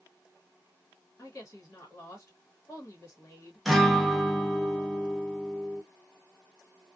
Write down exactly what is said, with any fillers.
I guess he's not lost, only mislaid.